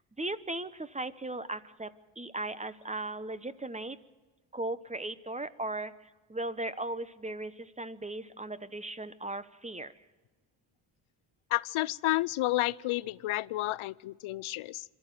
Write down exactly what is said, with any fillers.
Do you think society will accept A I as a legitimate co-creator, or will there always be resistance based on the tradition or fear? Acceptance will likely be gradual and contentious.